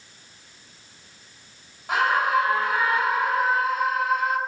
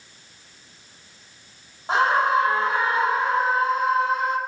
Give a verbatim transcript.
(no speech)